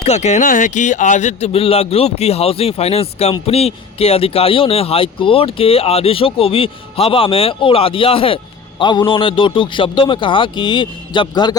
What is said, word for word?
का कहना है कि आदित्य बिरला ग्रुप की हाउसिंग फाइनेंस कंपनी के अधिकारियों ने हाई कोर्ट के आदेशों को भी हवा में उड़ा दिया है। अब उन्होंने दो टूक शब्दों में कहा कि जब घर का